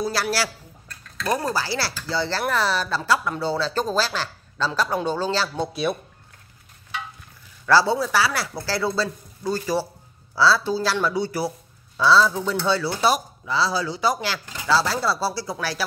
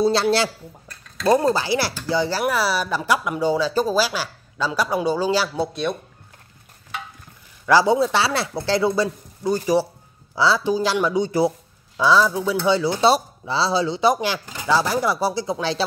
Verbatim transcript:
nhanh nha. Bốn mươi bảy nè, giờ gắn đầm cốc đầm đồ nè, chốt cô quét nè, đầm cốc đầm đồ luôn nha, một triệu. Rồi bốn mươi tám nè, một cây Rubin đuôi chuột. Đó, tu nhanh mà đuôi chuột. Đó, Rubin hơi lửa tốt. Đó, hơi lửa tốt nha. Rồi bán cho bà con cái cục này cho